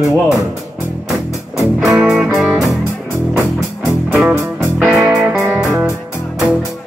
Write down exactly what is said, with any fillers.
water.